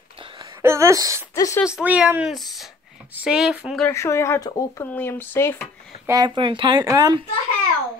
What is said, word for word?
This this is Liam's safe. I'm gonna show you how to open Liam's safe. You ever encounter him? What the hell?